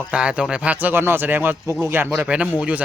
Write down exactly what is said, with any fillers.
ตายต้องได้พักซะก่อนเนาะแสดงว่าพวกลูกยันบ่ได้ไปน้ำหมูอยู่